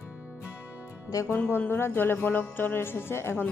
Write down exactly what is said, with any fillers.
দেখুন বন্ধুরা জলে বলক চলে এসেছে, এখন